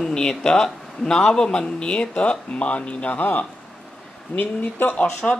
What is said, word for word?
मन्येत नावमन्येत मानिनः। निंदित असत